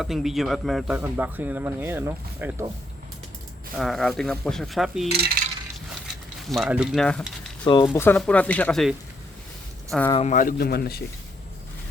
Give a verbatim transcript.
ating video at meron tayong unboxing na naman ngayon, ano? Ito. Ah, karating na po siya sa Shopee. Maalog na. So, buksan na po natin siya kasi ah, maalog naman na siya.